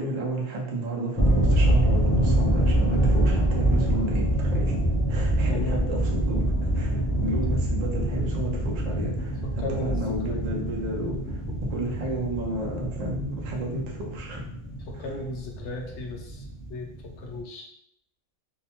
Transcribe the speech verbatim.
من الاول لحد النهارده في نص شهر ولا نص عمر عشان ما اتفقوش حتى يلبسوا لون ايه. تخيل يعني هبدا ابسط لون لون بس البدله اللي هيلبسوها ما اتفقوش عليها انا وجدنا البدل وكل حاجه هما فاهم لحد ما اتفقوش. فكرني بالذكريات ليه بس ليه تفكرنيش